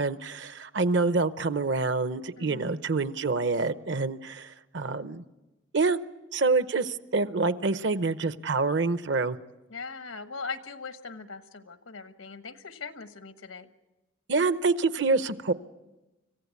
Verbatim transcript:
and I know they'll come around, you know, to enjoy it, and, um, yeah, so it just they're like they say, they're just powering through. Yeah. Well, I do wish them the best of luck with everything, and thanks for sharing this with me today. Yeah, and thank you for your support.